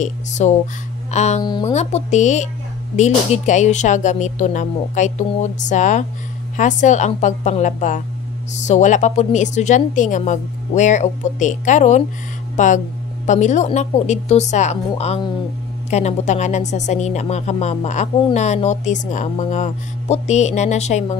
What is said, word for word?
So ang mga puti dili gid kaayo siya gamiton namo kay tungod sa hassle ang pagpanglaba. So wala pa pud mi estudyante nga mag-wear og puti. Karon pag pamilo nako didto sa amuang kanabutanganan sa sanina mga kamama, akong na notice nga ang mga puti na na siya mga